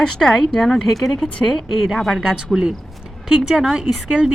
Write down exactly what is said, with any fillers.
আকাশটাই যেন ঢেকে রেখেছে এই রাবার গাছগুলি, ঠিক যেন স্কেল